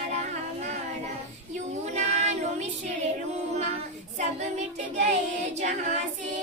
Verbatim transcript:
हमारा, यूनान मिस्र रोमा सब मिट गए जहाँ से।